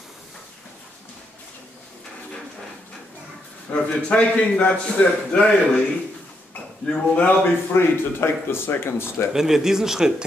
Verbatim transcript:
Now, if you're taking that step daily, you will now be free to take the second step. Wenn wir diesen Schritt